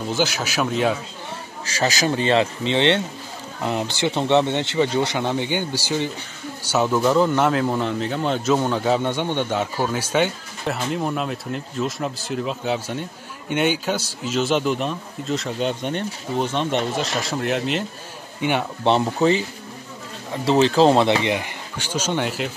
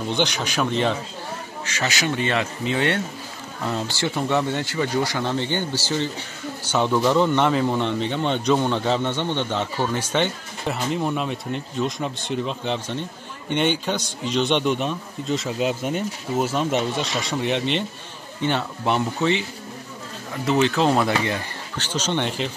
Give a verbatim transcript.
Uza Şaşamriyat. Şaşamriyat. Miyoyen بسیار تونگاه بزنید چی با جوش نمیگین بسیار سوداگرا نمیمونن میگم ما جامونا گاب نزنم و در کار نیسته همین نمیتونیم جوش نا بسیاری وقت گاب بزنیم اینا کس اجازه دادن که جوش گاب بزنیم دوازدهم دوازده ششم ریال میه اینا بامبوکوی دویکا اومدگیه پشتشون خیر